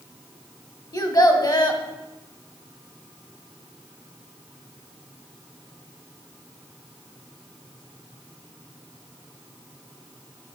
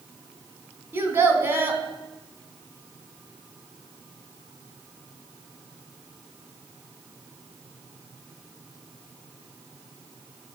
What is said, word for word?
You go, girl.